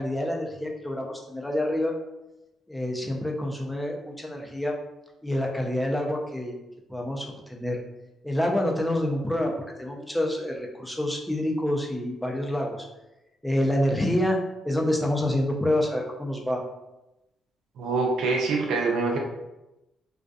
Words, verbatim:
calidad de la energía que logramos tener allá arriba eh, siempre consume mucha energía, y de la calidad del agua que, que podamos obtener. El agua no tenemos ningún problema porque tenemos muchos eh, recursos hídricos y varios lagos. Eh, la energía es donde estamos haciendo pruebas a ver cómo nos va. Ok, sí, porque me imagino